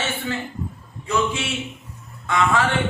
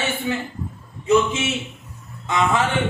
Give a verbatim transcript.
इसमें, क्योंकि आहार